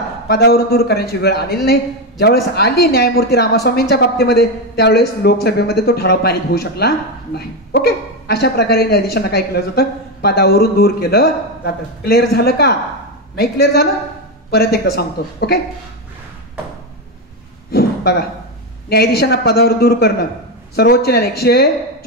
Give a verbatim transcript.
पदावरून दूर करण्याची वेळ आलेली नाही. ज्यावेळेस आली न्यायमूर्ती रामास्वामींच्या बाबतीमध्ये त्यावेळेस लोकसभेमध्ये तो ठराव पारित होऊ शकला नाही. ओके, अशा प्रकारे न्यायाधीशांना काय केलं जातं, पदावरून दूर केलं जातं. क्लिअर झालं का? नाही क्लिअर झालं? परत एकदा सांगतो. ओके, बघा न्यायाधीशांना पदावर दूर करणं सर्वोच्च न्यायालय एकशे